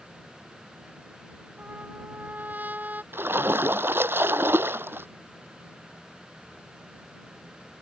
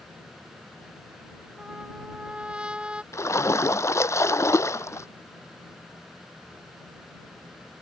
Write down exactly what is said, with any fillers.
(no speech)